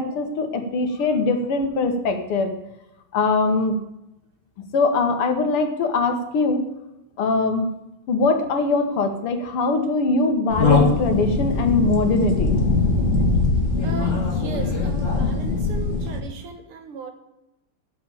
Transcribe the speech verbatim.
helps us to appreciate different perspective. Um, so uh, I would like to ask you, um, what are your thoughts? Like, how do you balance tradition and modernity? Uh, yes, uh, balancing tradition and mod-